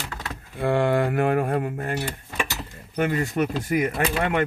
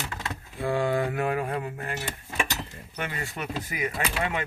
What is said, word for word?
Uh, no, I don't have a magnet. Okay. Let me just look and see it. I, I might